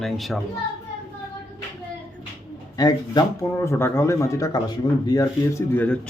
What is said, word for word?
ইনশাআল্লাহ একদম পনেরোশো টাকা হলে মাটিটা কালেকশন করুন। বিআরপিএফসি দুই হাজার